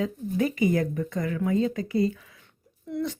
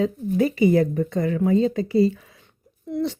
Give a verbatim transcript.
Дикий, як би кажемо, а є такий, ну,